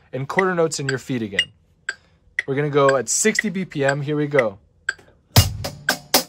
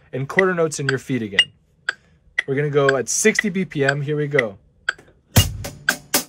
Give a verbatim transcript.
and quarter notes in your feet again. We're gonna go at sixty B P M. Here we go.